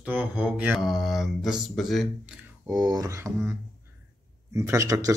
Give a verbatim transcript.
तो हो गया दस बजे और हम इंफ्रास्ट्रक्चर